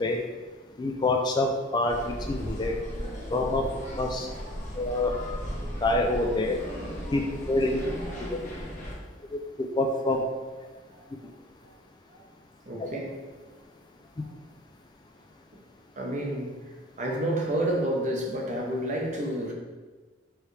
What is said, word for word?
when he got some part reaching bullet from a famous uh, guy over there. He fell into the got from Okay. I mean, I've not heard about this, but I would like to